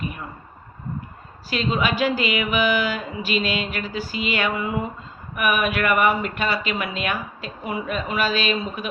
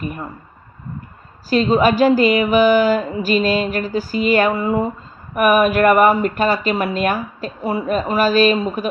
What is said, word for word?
ਹਾਂ। ਸ੍ਰੀ ਗੁਰੂ ਅਰਜਨ ਦੇਵ ਜੀ ਨੇ ਜਿਹੜੇ ਤਸੀਹੇ ਆ ਉਹਨਾਂ ਨੂੰ ਜਿਹੜਾ ਵਾ ਮਿੱਠਾ ਕਰਕੇ ਮੰਨਿਆ ਅਤੇ ਉਨ ਉਹਨਾਂ ਦੇ ਮੁਖ